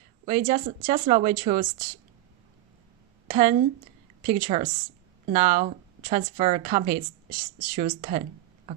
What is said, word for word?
We just just now we chose ten pictures. Now transfer copies choose ten.